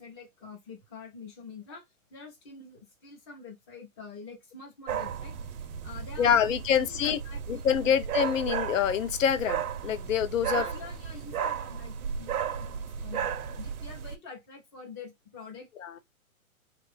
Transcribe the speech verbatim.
website like uh, Flipkart, Misho, Myntra. There are still still some website uh, like small small website. Uh, they are Yeah, we can see, we can get them in, in uh, Instagram. Like they, those are. Yeah, yeah, yeah. Instagram, like we, we are uh, we are going to attract for their product. Yeah.